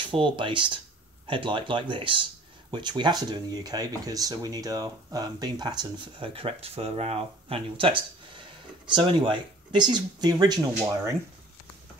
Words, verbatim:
four based headlight like this, which we have to do in the U K because we need our um, beam pattern uh, correct for our annual test. So anyway, this is the original wiring.